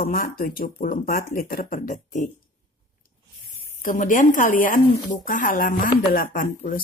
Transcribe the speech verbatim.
koma tujuh empat liter per detik. Kemudian kalian buka halaman delapan puluh